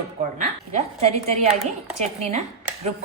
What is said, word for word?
ರುಬ್ಕೊಳ್ಳೋಣ. ಈಗ ತರಿ ತರಿಯಾಗಿ ಚಟ್ನಿನ ರುಬ್